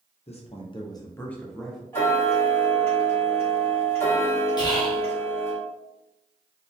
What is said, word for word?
At this point, there was a burst of rifle.